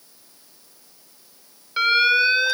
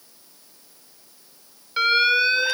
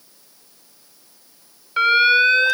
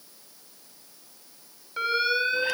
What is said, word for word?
(no speech)